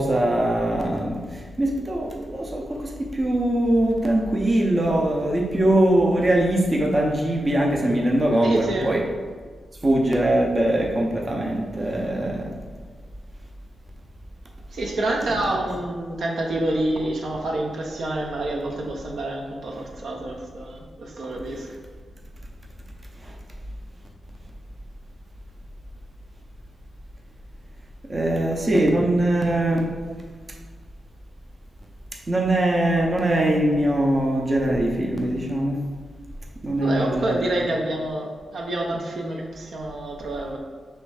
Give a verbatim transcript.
Mi aspettavo, non so, qualcosa di più tranquillo, di più realistico, tangibile, anche se mi rendo conto sì, che sì. poi sfuggerebbe completamente. Sì, sicuramente era un tentativo di, diciamo, fare impressione, magari a volte può sembrare anche un po' forzato, questo, questo lo capisco. Eh, sì, non, eh, non, è, non è il mio genere di film, diciamo. Non è Vabbè, comunque direi che abbiamo, abbiamo tanti film che possiamo trovare.